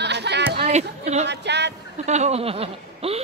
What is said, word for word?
Mga chat. Mga chat.